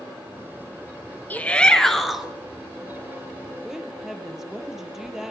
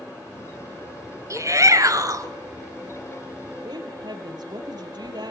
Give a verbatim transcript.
Yeah! Good heavens, what did you do that